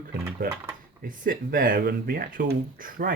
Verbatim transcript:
convert. They sit there and the actual tray